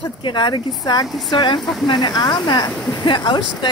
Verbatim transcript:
hat gerade gesagt, ich soll einfach meine Arme ausstrecken.